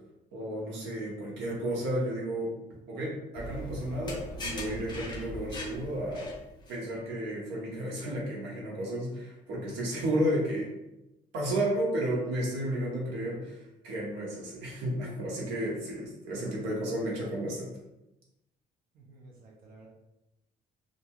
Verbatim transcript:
o no sé, cualquier cosa, yo digo, ok, acá no pasó nada y me voy directamente a un lugar seguro a pensar que fue mi cabeza la que imaginó cosas, porque estoy seguro de que pasó algo, pero me estoy obligando a creer que no es así. Así que sí, ese tipo de cosas me chocan bastante. Ujú, exacto, la verdad.